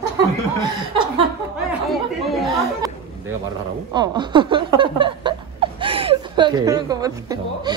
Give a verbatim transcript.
내가 말을 하라고? 어. 나 그런 거 못해.